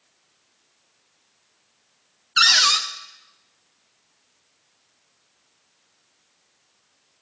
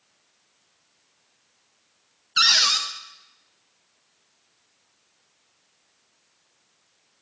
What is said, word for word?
(no speech)